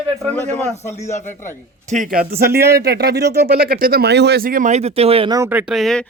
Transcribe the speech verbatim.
Tractor ਨੂੰ ਜਮਾ ਤਸੱਲੀ ਦਾ ਟਰੈਕਟਰ ਹੈ ਜੀ। ਠੀਕ ਆ, ਤਸੱਲੀ ਵਾਲੇ ਟਰੈਕਟਰ ਵੀਰੋ, ਕਿਉਂ ਪਹਿਲਾਂ ਕੱਟੇ ਤਾਂ ਮਾਈ ਹੋਏ ਸੀਗੇ, ਮਾਈ ਦਿੱਤੇ ਹੋਏ ਇਹਨਾਂ ਨੂੰ ਟਰੈਕਟਰ ਇਹ